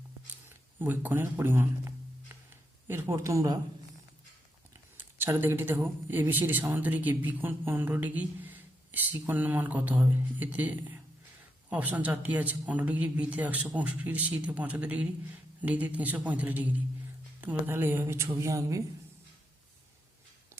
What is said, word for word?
বহিকোণের পরিমাণ। এরপর তোমরা চার দিকেটি দেখো, এবিসিডি সামান্তরিকে বি কোণ পনেরো ডিগ্রি, সি কোণের মান কত হবে? এতে অপশান চারটি আছে, পনেরো ডিগ্রি, বিতে একশো পঁয়ষট্টি ডিগ্রি, সিতে পঁচাত্তর ডিগ্রি, ডিতে তিনশো পঁয়তাল্লিশ ডিগ্রি। তোমরা তাহলে এভাবে ছবি আঁকবে,